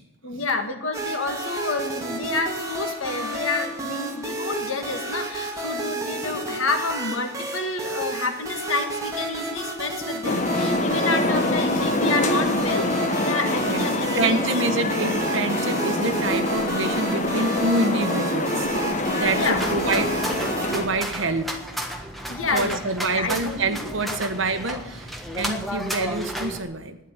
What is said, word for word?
Yeah, because they also uh, they are so spe- they are they, they don't jealous na, so do- they don't have a multiple uh, happiness times we can easily spend with them. Even at the time if we are not well, they are happy Friendship is a friendship is the type of relation between two individuals that should yeah. provide provide help Yeah, for yeah, I survival, help for survival, and give values to survive.